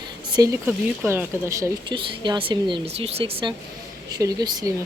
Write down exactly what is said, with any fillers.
Selika büyük var arkadaşlar üç yüz. Yaseminlerimiz yüz seksen. Şöyle göstereyim